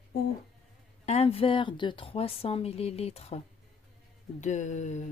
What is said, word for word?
ou un verre de trois cents millilitres de